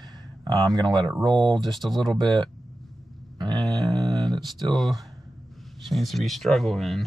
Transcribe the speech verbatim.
Uh, I'm going to let it roll just a little bit, and it still seems to be struggling.